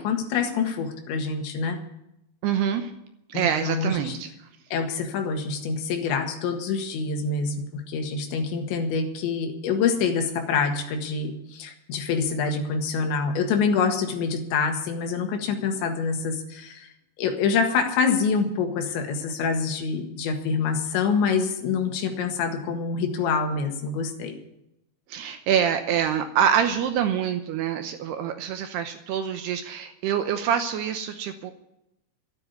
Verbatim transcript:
quanto traz conforto pra gente, né. Uhum. É, Então a gente exatamente. é o que você falou, a gente tem que ser grato todos os dias mesmo, porque a gente tem que entender que eu gostei dessa prática de de felicidade incondicional. Eu também gosto de meditar, assim, mas eu nunca tinha pensado nessas eu eu já fa fazia um pouco essa essas frases de de afirmação, mas não tinha pensado como um ritual mesmo, gostei. É, é, a ajuda muito, né, se vo se você faz todos os dias eu eu faço isso, tipo